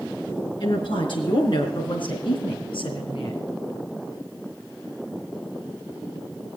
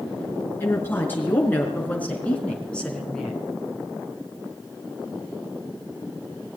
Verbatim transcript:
In reply to your note of Wednesday evening, said the Premier.